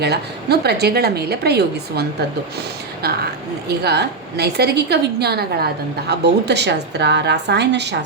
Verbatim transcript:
ಗಳನ್ನು ಪ್ರಜೆಗಳ ಮೇಲೆ ಪ್ರಯೋಗಿಸುವಂಥದ್ದು. ಈಗ ನೈಸರ್ಗಿಕ ವಿಜ್ಞಾನಗಳಾದಂತಹ ಭೌತಶಾಸ್ತ್ರ, ರಾಸಾಯನಶಾಸ್ತ್ರ